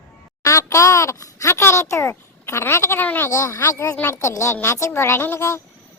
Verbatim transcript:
हा कर हा कर तू कर्नाटकದ ಅವನಾಗೆ ಹಾಗೆ ಯೂಸ್ ಮಾಡ್ತಿರ್ಲಿ ಮ್ಯಾಚಿಗೆ ಬೋಲೋಣ ನಿನಗೆ